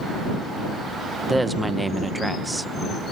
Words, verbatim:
There's my name and address.